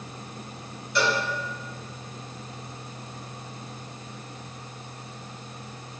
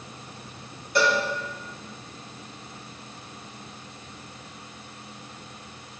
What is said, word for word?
(no speech)